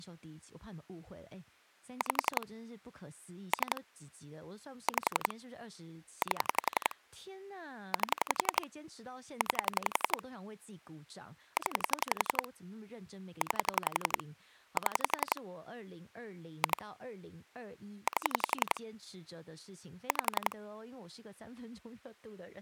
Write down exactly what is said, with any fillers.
秀第一集，我怕你们误会了。哎，三金秀真的是不可思议，现在都几集了，我都算不清楚了。今天是不是二十七啊？天哪！我竟然可以坚持到现在，每一次我都想为自己鼓掌，而且每次都觉得说我怎么那么认真，每个礼拜都来录音。好吧，这算是我二零二零到二零二一继续坚持着的事情，非常难得哦，因为我是一个三分钟热度的人。